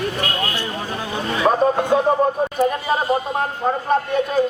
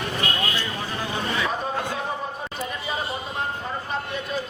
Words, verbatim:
গত বিগত বছর সেকেন্ড ইয়ারে বর্তমান ফর্ম ক্লাব দিয়েছে